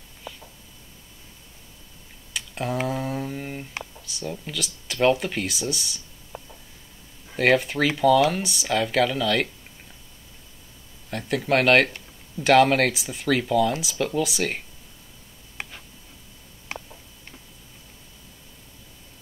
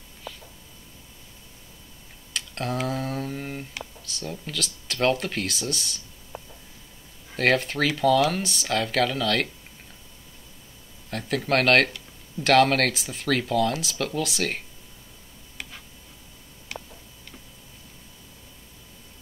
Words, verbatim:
Um, so just develop the pieces. They have three pawns. I've got a knight. I think my knight dominates the three pawns, but we'll see.